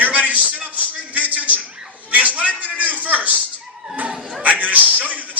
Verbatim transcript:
Everybody just sit up straight and pay attention. Because what I'm going to do first, I'm going to show you the